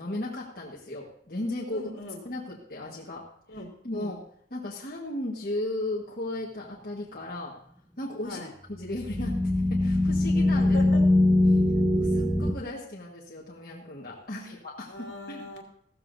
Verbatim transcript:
飲めなかったんですよ。全然こう少なくって味が。もうなんかさんじゅう超えたあたりからなんか美味しい感じでようになって不思議なんです。もうすっごく大好きなんですよ、トムヤムクンが今。